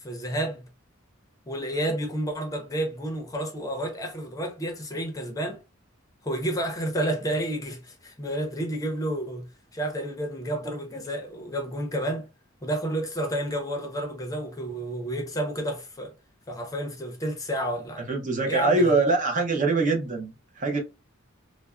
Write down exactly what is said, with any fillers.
في الذهاب، والاياب يكون برضك جايب جون وخلاص، ولغايه اخر لغايه دقيقه تسعين كسبان، هو يجي في اخر ثلاث دقايق يجي مدريد يجيب له مش عارف تقريبا جاب ضربه جزاء وجاب جون كمان، ودخل له اكسترا تايم جاب برضه ضربه جزاء وك- ويكسبوا كده في في حرفيا في في تلت ساعه ولا حاجه. فهمت زكي، يعني. ايوه، لا حاجه غريبه جدا، حاجه